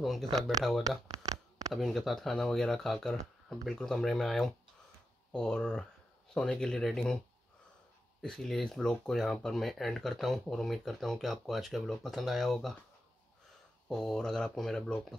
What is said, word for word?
तो उनके साथ बैठा हुआ था। अभी उनके साथ खाना वगैरह खाकर अब बिल्कुल कमरे में आया हूँ और सोने के लिए रेडी हूँ। इसीलिए इस ब्लॉग को यहाँ पर मैं एंड करता हूँ और उम्मीद करता हूँ कि आपको आज का ब्लॉग पसंद आया होगा। और अगर आपको मेरा ब्लॉग